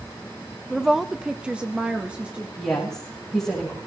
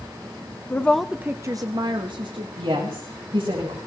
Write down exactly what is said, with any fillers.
But of all the pictures admirers who stood... Yes, he said,